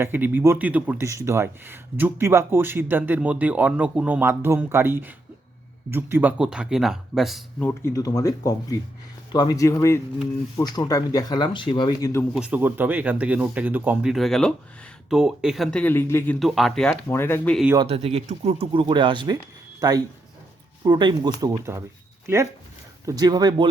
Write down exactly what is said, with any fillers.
ব্র্যাকেটে বিবর্তিত প্রতিষ্ঠিত হয়। যুক্তিবাক্য ও সিদ্ধান্তের মধ্যে অন্য কোনো মাধ্যমকারী যুক্তিবাক্য থাকে না। ব্যাস, নোট কিন্তু তোমাদের কমপ্লিট। তো আমি যেভাবে প্রশ্নটা আমি দেখালাম সেভাবেই কিন্তু মুখস্থ করতে হবে। এখান থেকে নোটটা কিন্তু কমপ্লিট হয়ে গেল। তো এখান থেকে লিখলে কিন্তু আটে আট। মনে রাখবে এই অধ্যায় থেকে টুকরো টুকরো করে আসবে, তাই পুরোটাই মুখস্থ করতে হবে। ক্লিয়ার? তো যেভাবে বল